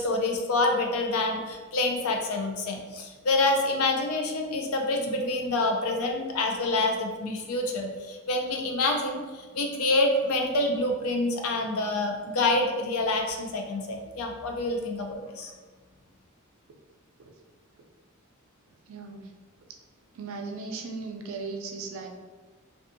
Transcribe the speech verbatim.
stories far better than plain facts, I would say. Whereas imagination is the bridge between the present as well as the future. When we imagine, we create mental blueprints and uh, guide real actions, I can say. Yeah, what do you think about this? Yeah. Imagination in careers is like